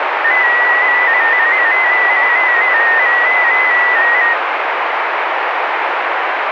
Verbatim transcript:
(no speech)